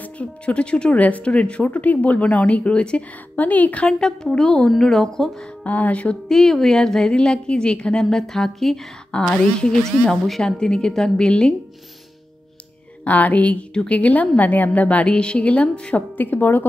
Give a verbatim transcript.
ছোটো ছোটো রেস্টুরেন্ট, ছোটো ঠিক বলবো না, অনেক রয়েছে। মানে এখানটা পুরো অন্যরকম। সত্যি উই আর ভেরি লাকি যে এখানে আমরা থাকি। আর এসে গেছি নবশান্তিনিকেতন বিল্ডিং, আর এই ঢুকে গেলাম, মানে আমরা বাড়ি এসে গেলাম। সব থেকে বড়